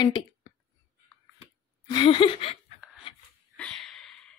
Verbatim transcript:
twenty.